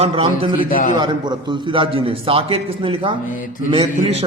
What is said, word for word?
रामचंद्र जी के बारे में पूरा, तुलसीदास जी ने। साकेत किसने लिखा? मैथिली।